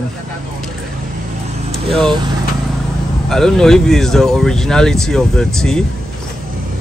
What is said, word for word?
Yo, I don't know if it's the originality of the tea,